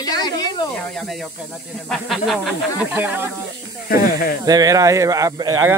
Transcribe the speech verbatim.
Ya, ya me dio pena, tiene más que yo. De veras, hagan